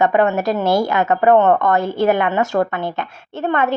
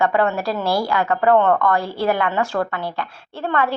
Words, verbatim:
அதுக்கப்புறம் வந்துட்டு நெய், அதுக்கப்புறம் ஆயில் இதெல்லாம் தான் ஸ்டோர் பண்ணியிருக்கேன். இது மாதிரி